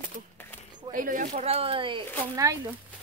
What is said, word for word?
Y lo habían forrado de, con nylon.